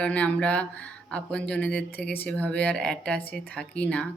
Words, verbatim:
কারণে আমরা আপনজনেদের থেকে সেভাবে আর অ্যাটাচে থাকি না।